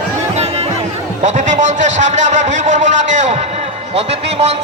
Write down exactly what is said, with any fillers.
অতিথি মঞ্চের সামনে আমরা ভিড় করবো না কেউ। অতিথি মঞ্চ